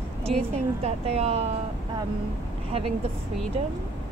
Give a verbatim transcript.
Do you think that they are um, having the freedom